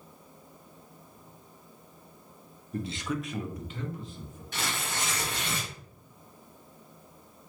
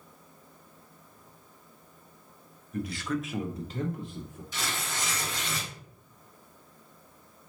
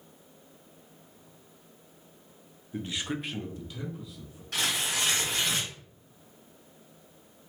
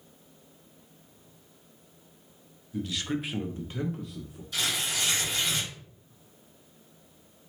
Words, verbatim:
The description of the temples of